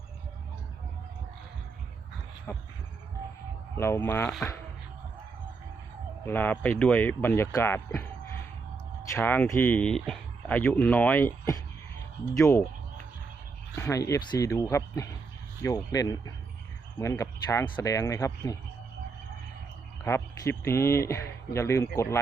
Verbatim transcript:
ครับเรามาลาไปด้วยบรรยากาศช้างที่อายุน้อยโยกให้ เอฟ ซี ดูครับโยกเล่นเหมือนกับช้างแสดงเลยครับนี่ครับคลิปนี้อย่าลืมกดไลค์